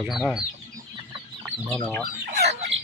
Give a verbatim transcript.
जाना है